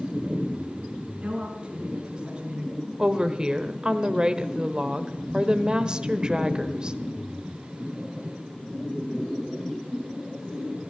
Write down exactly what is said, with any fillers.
Over here, on the right of the log, are the master draggers.